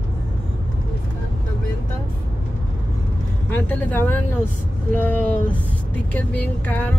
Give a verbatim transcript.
Están las ventas. Antes les daban los, los tickets bien caros.